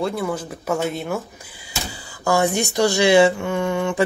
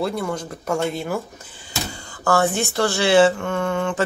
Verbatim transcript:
Сегодня, может быть, половину. А здесь тоже